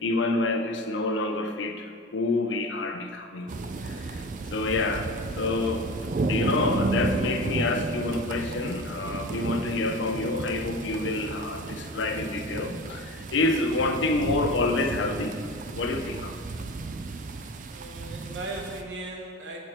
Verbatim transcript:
even when it's no longer fit who we are becoming. So yeah, so you know that made me ask you one question. Uh, we want to hear from you. I hope you will uh, describe in detail. Is wanting more always healthy? What do you think? In my opinion, I